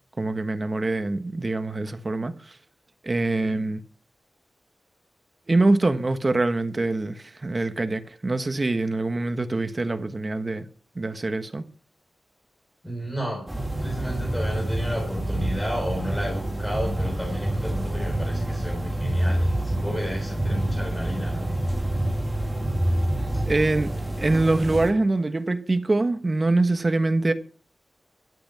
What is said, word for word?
como que me enamoré, digamos, de esa forma. Em, y me gustó, me gustó realmente el, el kayak. No sé si en algún momento tuviste la oportunidad de, de hacer eso. No, tristemente todavía no he tenido la oportunidad o no la he buscado, pero también es un deporte que me parece que se ve muy genial. Supongo que debe tener mucha adrenalina, ¿no? En, en los lugares en donde yo practico, no necesariamente